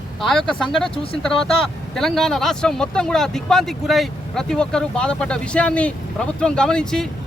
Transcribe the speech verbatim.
ఆ యొక్క సంఘటన చూసిన తర్వాత తెలంగాణ రాష్ట్రం మొత్తం కూడా దిగ్భ్రాంతికి గురై ప్రతి ఒక్కరూ బాధపడ్డ విషయాన్ని ప్రభుత్వం గమనించి